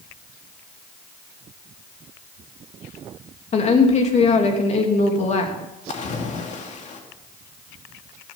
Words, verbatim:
An unpatriotic and ignoble act.